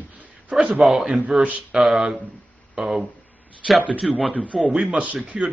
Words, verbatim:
First of all, in verse uh, uh, chapter two, one through four, we must secure